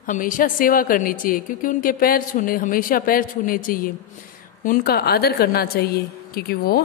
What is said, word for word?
हमेशा सेवा करनी चाहिए, क्योंकि उनके पैर छूने हमेशा पैर छूने चाहिए, उनका आदर करना चाहिए, क्योंकि वो